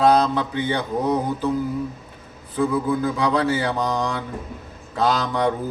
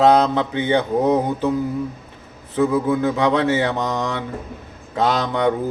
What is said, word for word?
राम प्रिय हो तुम शुभ गुण भवन यमान काम रूप